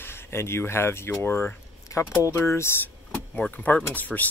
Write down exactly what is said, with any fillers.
and you have your cup holders, more compartments for